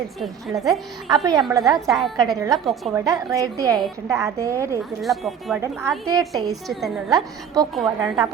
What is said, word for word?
എടുത്തിട്ടുള്ളത്. അപ്പോൾ നമ്മളിതാ ചായക്കടയിലുള്ള പൊക്കുവട റെഡി ആയിട്ടുണ്ട്. അതേ രീതിയിലുള്ള പൊക്കുവടയും അതേ ടേസ്റ്റ് തന്നെയുള്ള പൊക്കുവട ഉണ്ട്.